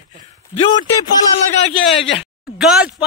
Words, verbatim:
beauty parlour लगा के गाज